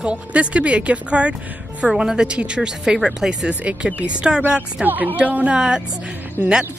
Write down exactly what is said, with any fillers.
This could be a gift card for one of the teachers' favorite places. It could be Starbucks, Dunkin' Donuts, Netflix.